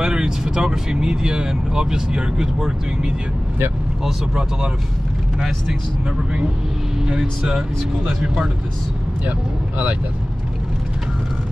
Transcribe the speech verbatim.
Whether it's photography, media, and obviously your good work doing media, yep, also brought a lot of nice things to Nürburgring, and it's uh, it's cool that we're part of this. Yeah, I like that.